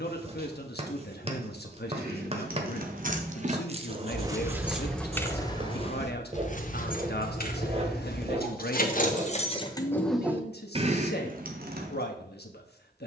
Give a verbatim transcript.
John at first understood that Herne was supposed to be in the mountain room, but as soon as he was made aware of the circumstance, he cried out, "Ah, dastards, have you let him brave it?" "You mean to say," cried Elizabeth, "that